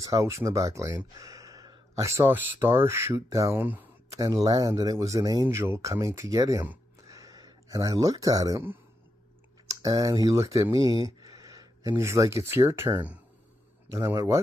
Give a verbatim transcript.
house in the back lane. I saw a star shoot down and land, and it was an angel coming to get him. And I looked at him, and he looked at me, and he's like, "It's your turn." And I went, "What?"